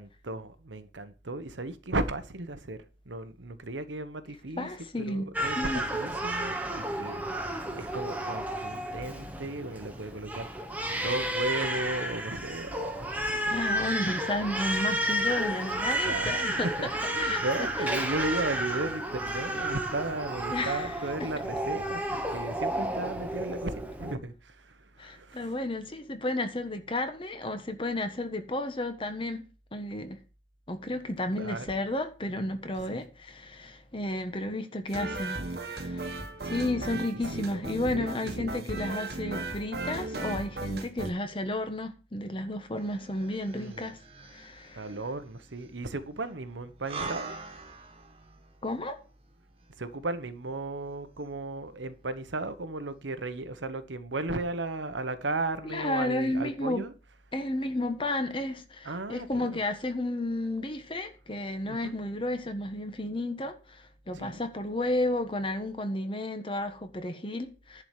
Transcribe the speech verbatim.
encantó, me encantó. ¿Y sabéis que es fácil de hacer? No, no creía que era más difícil, Fácil. pero es facilísimo. Es como contundente, uno le puede colocar dos huevos, no sé. Ah, Andy sabe más que yo de la marca. Claro, yo, yo veía videos de internet y me gustaba, me gustaba todas las recetas, porque siempre estaba metida en la cocina. Está bueno, sí, se pueden hacer de carne o se pueden hacer de pollo también. eh, o creo que también de Claro, cerdo, pero no sí. probé. eh, pero he visto que hacen. Sí, son riquísimas. Y bueno, hay gente que las hace fritas o hay gente que las hace al horno. De las dos formas son bien Mm, ricas. al horno, sí. Y se ocupa el mismo empanizado. ¿Cómo? Se ocupa el mismo como empanizado como lo que relle- o sea, lo que envuelve a la, a la carne o Claro, al, el al mismo, pollo. el mismo pan. Es, es Ah, como que claro. haces un bife que no es Ujú, muy grueso, es más bien finito. Lo sí. pasas por huevo con algún condimento, ajo, perejil.